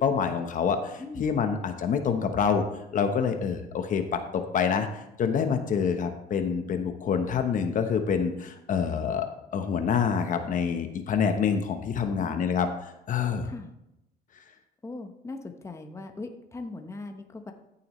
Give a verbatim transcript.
เป้าหมายของเขาอะที่มันอาจจะไม่ตรงกับเราเราก็เลยเออโอเคปัดตกไปนะจนได้มาเจอครับเป็นเป็นบุคคลท่านหนึ่งก็คือเป็นเอ่อหัวหน้าครับในอีกแผนกหนึ่งของที่ทำงานนี่แหละครับเออโอ้น่าสนใจว่าอุ้ยท่านหัวหน้านี่ก็แบบ